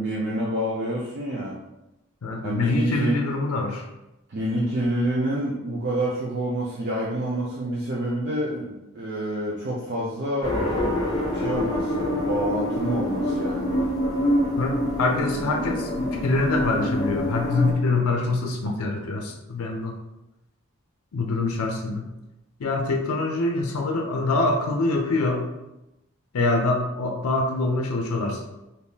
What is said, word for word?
birbirine bağlıyorsun ya. Evet, Yani bilgi kirliliği bilgi durumu da var. bilgi kirliliğinin bu kadar çok olması, yaygın olmasının bir sebebi de e, çok fazla e, şey olması, bağlantılı olması yani. Evet, herkes herkes fikirlerini de paylaşabiliyor. Herkesin fikirlerini paylaşması da sıkıntı yaratıyor aslında. Ben de bu durum içerisinde. Yani teknoloji insanları daha akıllı yapıyor. Eğer da, daha akıllı olmaya çalışıyorlarsa.